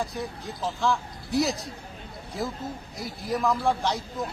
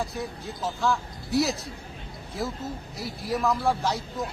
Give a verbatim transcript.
কাছে যে কথা দিয়েছি, যেহেতু এই ডিএ মামলার দায়িত্ব